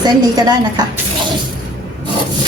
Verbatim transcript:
เส้นนี้ก็ได้นะคะ